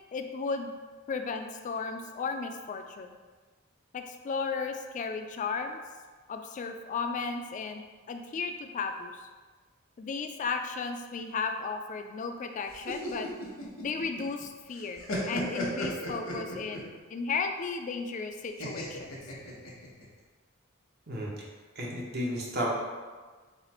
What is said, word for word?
It would prevent storms or misfortune. Explorers carry charms, observe omens, and adhere to taboos. These actions may have offered no protection, but they reduced fear and increased focus in inherently dangerous situations. Mm. And it didn't stop